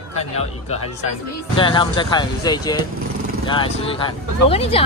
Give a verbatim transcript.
看你要一个还是三个。现在他们在看的是这一间，你要来试试看。我跟你讲。